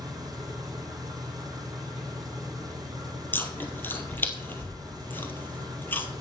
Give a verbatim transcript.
(no speech)